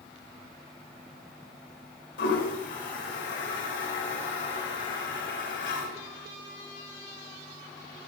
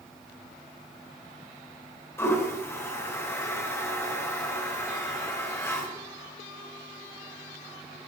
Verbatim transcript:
(no speech)